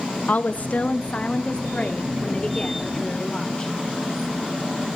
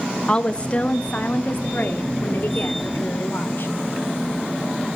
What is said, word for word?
All was still and silent as the grave when they began their weary watch.